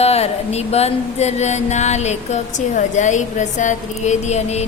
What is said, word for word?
નિબંધના લેખક છે હજારી પ્રસાદ ત્રિવેદી અને